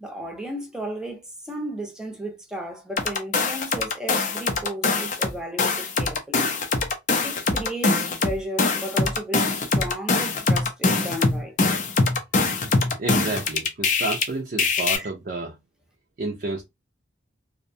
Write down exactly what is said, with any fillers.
The audience tolerates some distance with stars, but the influences every post is evaluated carefully. It creates pressure but also builds strong if trust is done right. Exactly. Because transparency is part of the influence